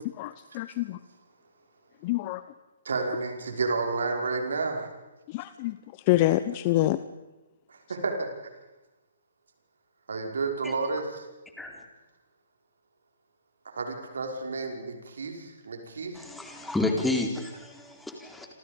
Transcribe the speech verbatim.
Tell me to get online right now. True that, true that. How you doing, Dolores? How do you pronounce your name? McKeith? McKeith? McKeith.